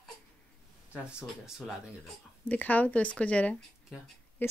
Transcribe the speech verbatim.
सो जा सुला देंगे। देखो दिखाओ तो इसको जरा। क्या